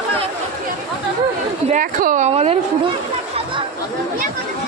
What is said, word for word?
দেখো আমাদের পুরো